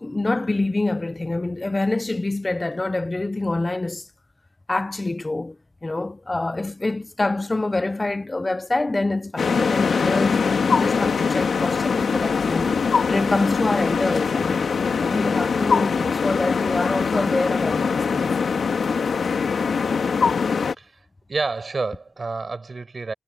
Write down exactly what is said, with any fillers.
not believing everything. I mean, awareness should be spread that not everything online is actually true. You know, uh, if it comes from a verified uh, website, then it's fine. But then others, we just have to check cross check before anything. When it comes to our elders, I mean, we have to make sure that we are also aware about these things. Yeah, sure. Uh, absolutely right.